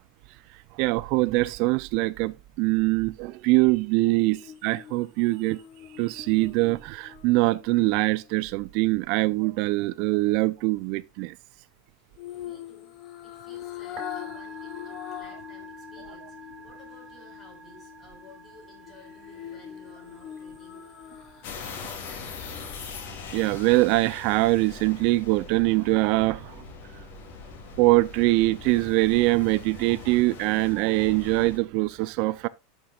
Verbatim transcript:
Yeah, oh, that sounds like a mm, pure bliss. I hope you get to see the northern lights. That's something I would uh, love to witness. Me too. It feels like a one in a lifetime experience. What about your hobbies? Uh, what do you enjoy doing when you are not reading? Yeah, well, I have recently gotten into a poetry. It is very uh, meditative, and I enjoy the process of